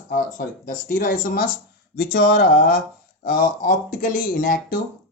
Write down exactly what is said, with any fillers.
uh, sorry the stereoisomers which are uh, uh, optically inactive